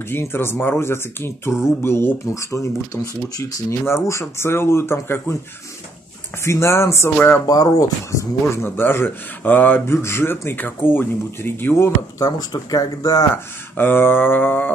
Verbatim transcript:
где-нибудь разморозятся, какие-нибудь трубы лопнут, что-нибудь там случится, не нарушат целую там какую-нибудь финансовый оборот, возможно, даже э, бюджетный какого-нибудь региона, потому что когда э,